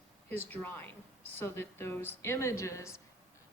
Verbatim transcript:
his drawing so that those images